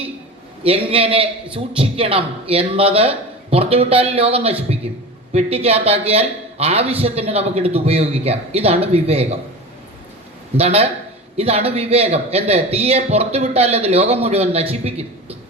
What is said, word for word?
എങ്ങനെ സൂക്ഷിക്കണം എന്നത് പുറത്തുവിട്ടാൽ ലോകം നശിപ്പിക്കും, പെട്ടിക്കകത്താക്കിയാൽ ആവശ്യത്തിന് നമുക്കെടുത്ത് ഉപയോഗിക്കാം. ഇതാണ് വിവേകം. എന്താണ്? ഇതാണ് വിവേകം. എന്ത്? തീയെ പുറത്തുവിട്ടാൽ അത് ലോകം മുഴുവൻ നശിപ്പിക്കും.